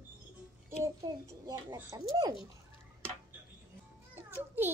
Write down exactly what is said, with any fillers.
Itu dia teman.